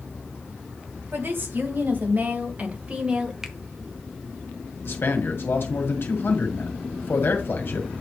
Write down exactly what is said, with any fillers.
For this union of the male and female... The Spaniards lost more than two hundred men for their flagship